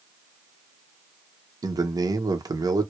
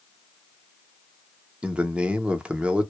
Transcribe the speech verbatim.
In the name of the military